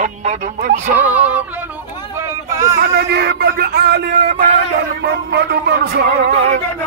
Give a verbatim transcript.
محمد منصور أنا جيبك علي ما محمد منصور